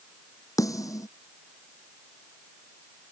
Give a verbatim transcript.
(no speech)